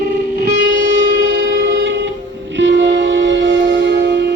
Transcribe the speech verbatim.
(no speech)